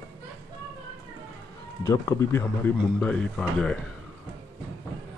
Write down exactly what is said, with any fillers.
जब कभी भी हमारी मुंडा एक आ जाए